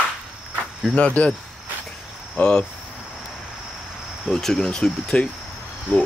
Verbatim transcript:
You're not dead. Uh, little chicken and sweet potato.